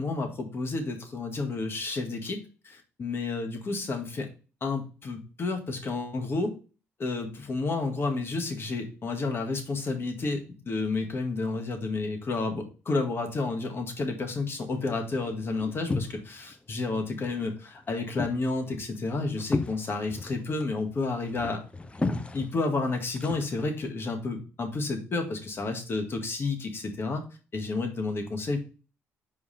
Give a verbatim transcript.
Moi, on m'a proposé d'être, on va dire, le chef d'équipe, mais heu, du coup, ça me fait un peu peur parce qu'en gros, heu, pour moi, en gros, à mes yeux, c'est que j'ai, on va dire, la responsabilité de mes quand même, de on va dire, de mes collabo collaborateurs, on va dire, en tout cas, les personnes qui sont opérateurs des amiantages parce que, je veux dire, tu es quand même, heu, avec l'amiante et cetera et je sais que bon, ça arrive très peu, mais on peut arriver à il peut avoir un accident et c'est vrai que j'ai un peu un peu cette peur parce que ça reste, heu, toxique et cetera et j'aimerais te demander conseil